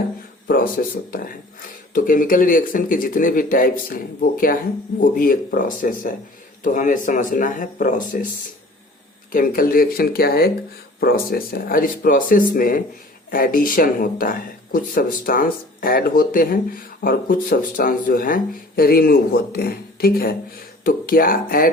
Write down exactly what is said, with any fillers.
Process होता है। तो केमिकल रिएक्शन के जितने भी टाइप्स हैं वो क्या है, वो भी एक प्रोसेस है। तो हमें समझना है प्रोसेस। केमिकल रिएक्शन क्या है, एक प्रोसेस है। और इस प्रोसेस में एडिशन होता है, कुछ सब्सटेंस ऐड होते हैं और कुछ सब्सटेंस जो है रिमूव होते हैं। ठीक है, तो क्या ऐड